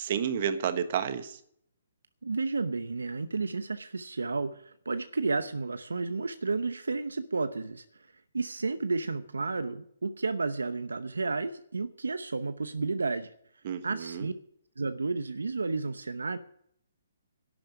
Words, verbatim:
sem inventar detalhes? Veja bem, né? A inteligência artificial pode criar simulações mostrando diferentes hipóteses e sempre deixando claro o que é baseado em dados reais e o que é só uma possibilidade. Assim, Uhum. os pesquisadores visualizam cenários